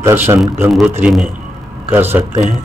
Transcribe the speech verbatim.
दर्शन गंगोत्री में कर सकते हैं।